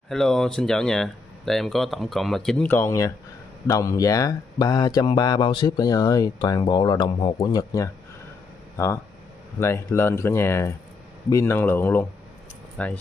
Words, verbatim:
Hello, xin chào nhà. Đây em có tổng cộng là chín con nha. Đồng giá ba trăm ba mươi bao ship cả nhà ơi. Toàn bộ là đồng hồ của Nhật nha. Đó. Đây lên cho cả nhà pin năng lượng luôn. Đây